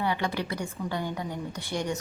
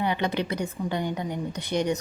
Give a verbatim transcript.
అట్లా ప్రిపేర్ చేసుకుంటాను ఏంటో నేను మీతో షేర్ చేసుకుంటాను.